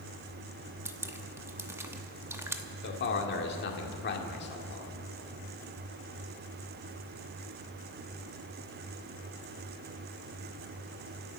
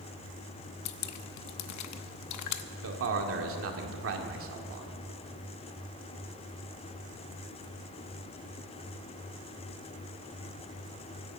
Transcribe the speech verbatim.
So far, there is nothing to pride myself on.